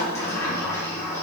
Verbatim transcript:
(no speech)